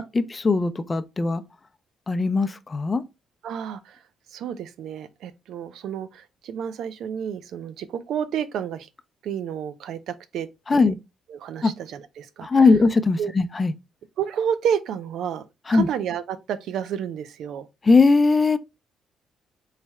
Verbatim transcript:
エピソードとかってはありますか？ああ、そうですね。えっと、その、一番最初に、その、自己肯定感が低いのを変えたくてっていうはい。お話しあ、たじゃないですか。はい、おっしゃってましたで、ね。はい。自己肯定感ははい。かなり上がった気がするんですよ。へえ。